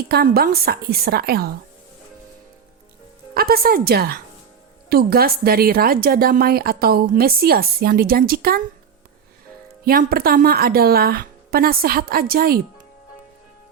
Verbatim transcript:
bangsa Israel. Apa saja tugas dari Raja Damai atau Mesias yang dijanjikan? Yang pertama adalah penasehat ajaib.